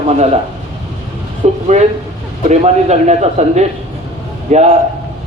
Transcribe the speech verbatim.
मनाला सुख मिळेल, प्रेमाने जगण्याचा संदेश या